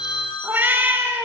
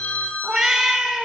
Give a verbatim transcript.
(no speech)